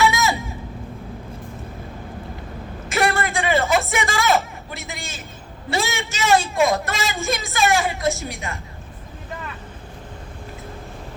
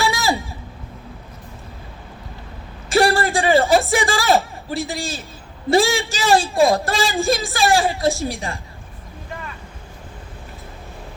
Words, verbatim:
괴물들을 없애도록 우리들이 늘 깨어있고 또한 힘써야 할 것입니다.